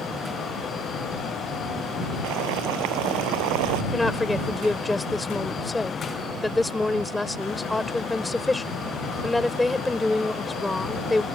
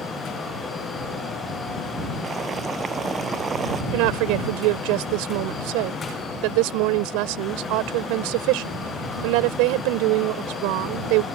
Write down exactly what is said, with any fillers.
Do not forget what you have just this moment said, that this morning's lessons ought to have been sufficient, and that if they had been doing what was wrong, they